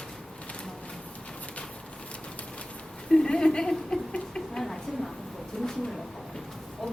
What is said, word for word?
난 아침에 안 먹고 점심을 먹고